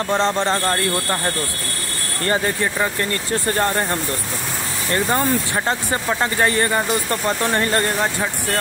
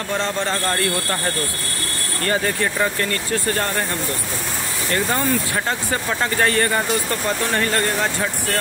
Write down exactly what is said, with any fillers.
बड़ा बड़ा गाड़ी होता है दोस्तों। यह देखिए ट्रक के नीचे से जा रहे हैं हम दोस्तों। एकदम छटक से पटक जाइएगा दोस्तों, पता नहीं लगेगा झट से।